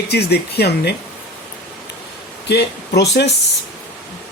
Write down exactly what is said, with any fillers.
एक चीज देखी हमने कि प्रोसेस